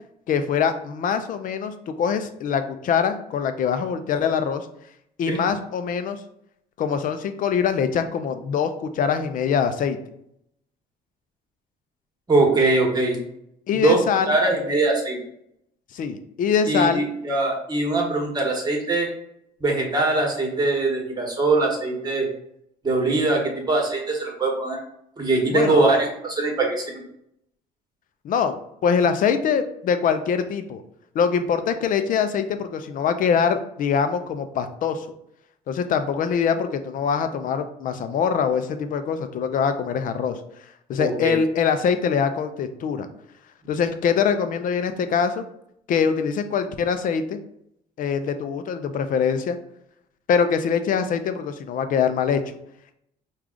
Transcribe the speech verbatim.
que fuera más o menos, tú coges la cuchara con la que vas a voltear el arroz y sí. más o menos, como son cinco libras, le echas como dos cucharas y media de aceite. Ok, ok. Y de Dos sal, cucharas y media de aceite. sí, y de sal, Y, ya, y una pregunta, ¿el aceite vegetal, aceite de girasol, aceite de oliva, qué tipo de aceite se le puede poner? Porque aquí tengo bueno, varias que no sé ni para qué sirven. no, pues el aceite de cualquier tipo. Lo que importa es que le eches aceite porque si no va a quedar, digamos, como pastoso. Entonces tampoco es la idea porque tú no vas a tomar mazamorra o ese tipo de cosas, tú lo que vas a comer es arroz. Entonces Ok, el, el aceite le da con textura. Entonces, ¿qué te recomiendo yo en este caso? Que utilices cualquier aceite eh, de tu gusto, de tu preferencia, pero que sí le eches aceite porque si no va a quedar mal hecho.